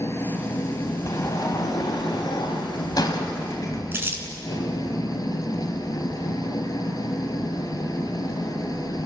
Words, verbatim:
(no speech)